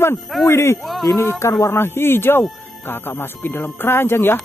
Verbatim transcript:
Wih, ini ikan warna hijau. Kakak masukin dalam keranjang ya.